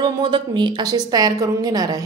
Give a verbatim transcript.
सर्व मोदक मी असेच तयार करून घेणार आहे.